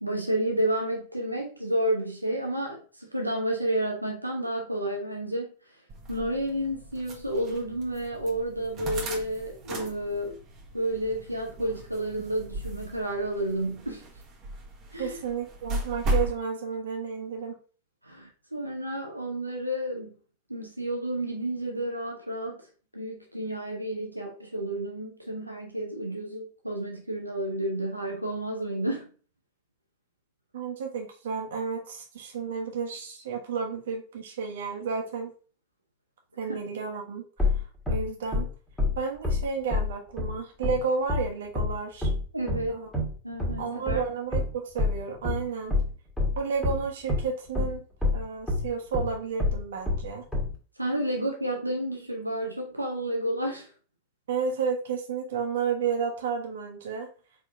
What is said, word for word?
Başarıyı devam ettirmek zor bir şey ama sıfırdan başarı yaratmaktan daha kolay bence. L'Oreal'in C E O'su olurdum ve orada böyle böyle fiyat politikalarında düşürme kararı alırdım. Kesinlikle. Makyaj malzemelerine indirim. Sonra onları C E O'luğum gidince de rahat rahat büyük dünyaya bir iyilik yapmış olurdum. Tüm herkes ucuz kozmetik ürünü alabilirdi. Harika olmaz mıydı? Bence de güzel. Evet. Düşünülebilir. Yapılabilir bir şey yani. Zaten senin ilgi alanın. O yüzden ben de şey geldi aklıma. Lego var ya, Legolar. Evet. Onları oynamayı çok seviyorum. Aynen. Bu Lego'nun şirketinin C E O'su olabilirdim bence. Sen de Lego fiyatlarını düşür bari. Çok pahalı Legolar. Evet evet, kesinlikle onlara bir el atardım önce.